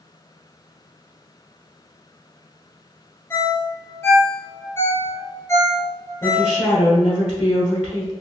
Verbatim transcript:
Like a shadow never to be overtaken.